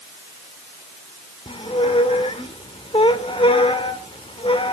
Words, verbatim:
(no speech)